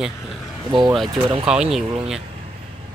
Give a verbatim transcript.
Bô là chưa đóng khói nhiều luôn nha.